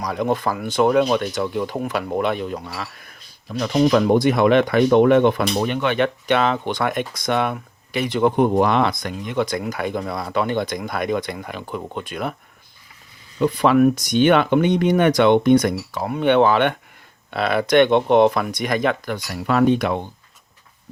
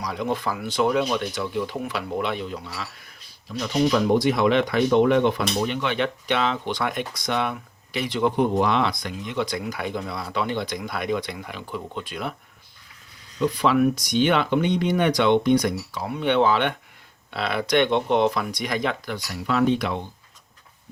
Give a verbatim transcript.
埋兩個分數咧，我哋就叫通分母啦，要用啊。咁就通分母之後咧，睇到呢個分母應該係一加 cosine x 啊。記住個括弧啊，乘呢個整體咁樣啊，當呢個整體呢、呢個整體用括弧括住啦。個分子啦，咁呢邊咧就變成咁嘅話咧，誒、呃，即係嗰個分子係一就乘翻呢嚿。